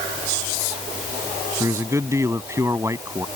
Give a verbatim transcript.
There's a good deal of pure white quartz.